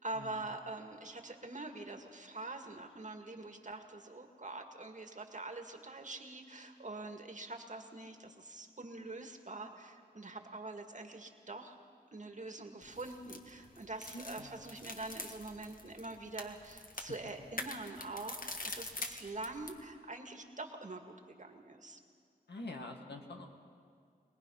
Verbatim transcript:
Aber, Mhm. ähm, ich hatte immer wieder so Phasen auch in meinem Leben, wo ich dachte so: „Oh Gott, irgendwie es läuft ja alles total schief und ich schaffe das nicht, das ist unlösbar.“ Und habe aber letztendlich doch 'ne Lösung gefunden. Und das, äh, versuche ich mir dann in so Momenten immer wieder zu erinnern auch, dass es bislang eigentlich doch immer gut gegangen ist. Ah ja, also dann schon noch.